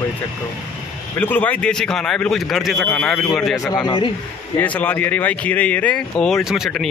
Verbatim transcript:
Check करो, बिल्कुल भाई देसी खाना है, बिल्कुल घर जैसा खाना है, बिल्कुल घर जैसा खाना। ये सलाद ये रे भाई, खीरे ये रे, और इसमें चटनी।